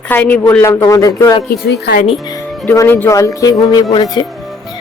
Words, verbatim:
খায়নি বললাম তোমাদেরকে, ওরা কিছুই খায়নি, একটুখানি জল খেয়ে ঘুমিয়ে পড়েছে।